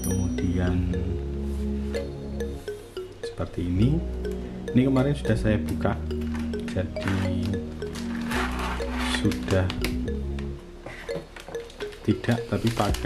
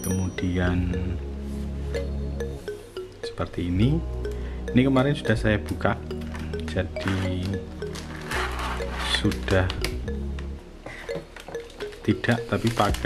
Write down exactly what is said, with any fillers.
Kemudian seperti ini. Ini kemarin sudah saya buka, jadi sudah tidak, tapi pakai